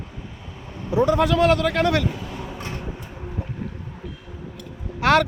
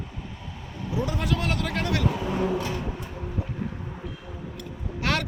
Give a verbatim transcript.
রোডের পাশে ময়লা তোরা কেন ফেলবি? আর